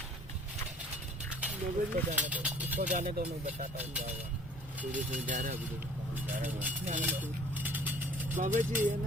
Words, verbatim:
इसको जाने दो, इसको जाने दो, मैं बताता हूँ क्या होगा। जा रहा है अभी, जा रहा है बाबा जी।